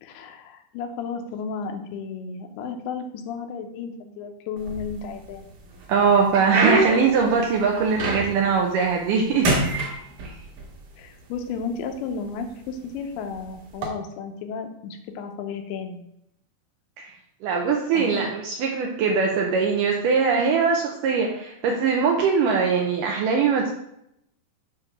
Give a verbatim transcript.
لا خلاص، طالما انت بقى هيطلع لك مصباح علاء الدين، فانت بقى اطلبي منه اللي انت عايزاه. اه فخليه يظبط لي بقى كل الحاجات اللي انا عاوزاها دي. بصي، هو انت اصلا لو معاكي فلوس كتير فخلاص، فانت بقى مش هتبقى عصبية تاني. لا بصي، لا فاهمة. مش فكرة كده صدقيني، بس هي هي بقى شخصية. بس ممكن ما يعني احلامي ما